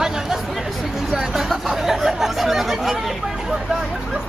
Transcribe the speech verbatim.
Аня, у нас следующий нельзя.